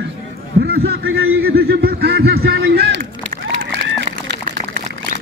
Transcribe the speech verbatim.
Birosa qilgan yigit uchun bir qarsak chalinglar.